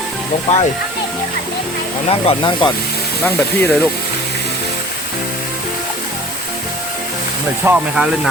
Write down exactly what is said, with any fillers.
ลงไปเอานั่งก่อนนั่งก่อนนั่งแบบพี่เลยลูกไม่ชอบไหมคะเล่นน้ำ